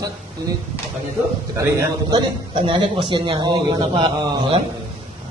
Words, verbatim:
Ini apanya tuh? Tadi, tadi tanya aja ke pasiennya, oh, gimana gitu. Pak? Oh, kan?